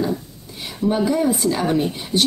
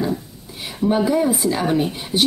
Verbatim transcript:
Magaia sin agne